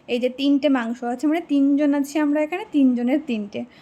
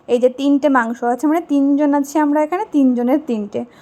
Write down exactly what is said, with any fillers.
এই যে তিনটে মাংস আছে, মানে তিনজন আছি আমরা এখানে, তিনজনের তিনটে।